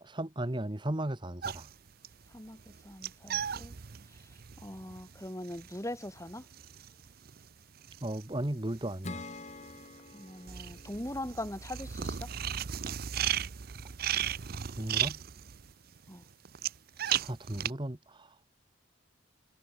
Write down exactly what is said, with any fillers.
삼, 아니 아니 사막에서 안 살아. 사막에서 안 살고 어 그러면은 물에서 사나? 어 아니 물도 아니야. 그러면은 동물원 가면 찾을 수 있어? 동물원? 어. 아 동물원